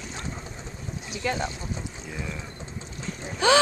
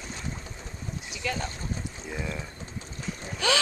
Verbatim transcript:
Did you get that, Papa? Yeah.